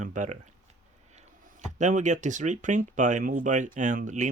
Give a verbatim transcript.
and better. Then we get this reprint by Moberg and Lind